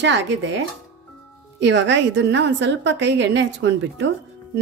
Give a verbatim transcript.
ಆಗಿದೆ. ಇವಾಗ ಇದನ್ನ ಒಂದು ಸ್ವಲ್ಪ ಕೈಗೆ ಎಣ್ಣೆ ಹಚ್ಕೊಂಡ್ಬಿಟ್ಟು